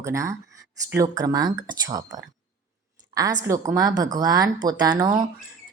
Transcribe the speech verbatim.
યોગના શ્લોક ક્રમાંક છ પર. આ શ્લોકમાં ભગવાન પોતાનો